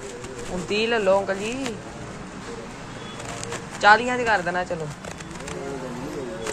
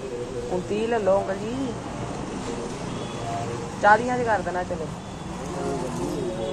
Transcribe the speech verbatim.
उनती ले लो अंकल जी, चालियां दी कर देना चलो।